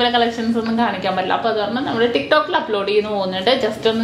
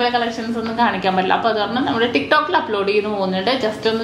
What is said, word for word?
Collections ഒന്നും കാണിക്കാൻ പറ്റില്ല. അപ്പോൾ അത് കാരണം നമ്മുടെ ടിക്ടോക്കിൽ അപ്ലോഡ് ചെയ്ത് പോകുന്നുണ്ട്. ജസ്റ്റ് ഒന്ന്